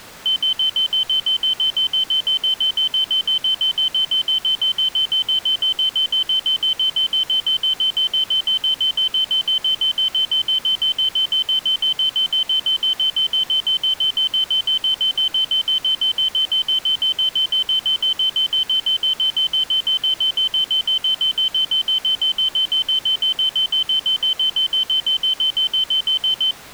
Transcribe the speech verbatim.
(no speech)